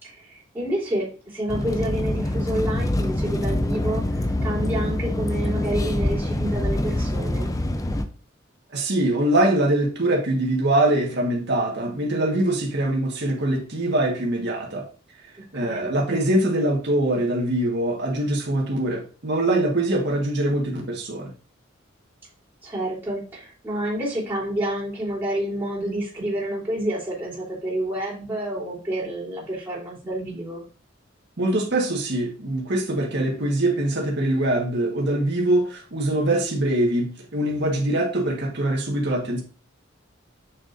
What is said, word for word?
E invece se una poesia viene diffusa online invece che dal vivo, cambia anche come magari viene recepita dalle persone? Eh sì, online la lettura è più individuale e frammentata, mentre dal vivo si crea un'emozione collettiva e più immediata. Eh, Okay. La presenza dell'autore dal vivo aggiunge sfumature, ma online la poesia può raggiungere molte più persone. Certo, ma invece cambia anche magari il modo di scrivere una poesia se è pensata per il web o per la performance dal vivo? Molto spesso sì, mhmm, questo perché le poesie pensate per il web o dal vivo usano versi brevi e un linguaggio diretto per catturare subito l'attenzione.